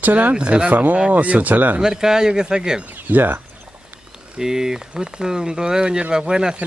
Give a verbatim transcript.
Chalán, el, el famoso Chalán. El primer caballo que saqué. Ya. Y justo un rodeo en Hierbabuena